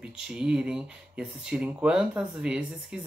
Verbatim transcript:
repetirem e assistirem quantas vezes quiserem.